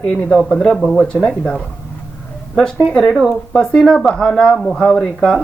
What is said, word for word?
ಏನಿದಾವಪ್ಪ ಅಂದ್ರೆ ಬಹುವಚನ ಇದಾವೆ. ಪ್ರಶ್ನೆ ಎರಡು, ಪಸೀನಾ ಬಹಾನ ಮುಹಾವರೆ ಕಾ